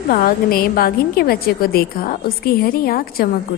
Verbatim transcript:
बाघ ने बाघिन के बच्चे को देखा, उसकी हरी आंख चमक उठी।